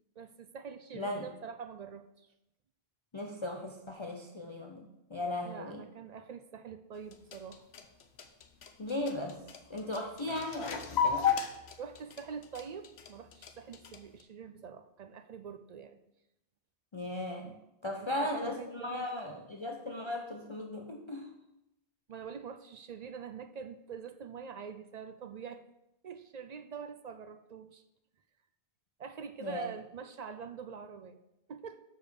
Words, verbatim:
بس الساحل الشرير ده لا، بصراحة ما جربتش. نفسي اروح الساحل الشرير، يا لا انا لهوي. كان اخري الساحل الطيب بصراحة. ليه بس؟ انت رحتي يعني ولا كده؟ رحت الساحل الطيب، ما رحتش الساحل الشرير الشرير بصراحة، كان اخري بورتو يعني. ياه، طب فعلا كان ازازة اخري بورتو. المية ازازة المية بتلتمية جنيه؟ ما انا بقولك ما رحتش الشرير، انا هناك كانت ازازة المية عادي سعر طبيعي. الشرير ده أنا لسه ما جربتوش. اخري كده ياه، اتمشى على اللاندو بالعربية.